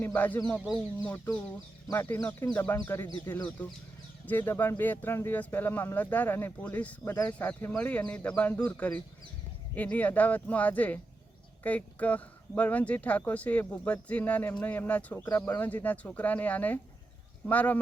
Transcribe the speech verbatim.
ની બાજુમાં બહુ મોટું માટી નાખીને દબાણ કરી દીધેલું હતું, જે દબાણ બે ત્રણ દિવસ પહેલાં મામલતદાર અને પોલીસ બધાએ સાથે મળી અને દબાણ દૂર કર્યું. એની અદાવતમાં આજે કંઈક બળવંતજી ઠાકોર છે એ ભૂપતજીના ને એમના એમના છોકરા બળવંતજીના છોકરાને આને મારવા